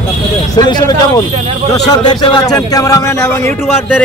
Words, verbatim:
Solution কেমন? দর্শক দেখতে পাচ্ছেন ক্যামেরাম্যান এবং ইউটিউবারদের